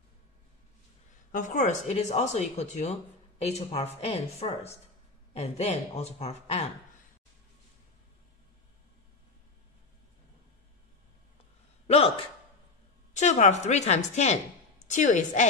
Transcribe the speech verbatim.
Of course, it is also equal to h to the power of n first, and then also to the power of m. Look, two to the power of three times ten. two is eight.